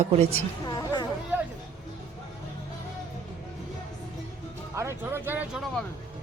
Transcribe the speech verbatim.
করেছি। আরে ছোট ছোট ছোট পাবে।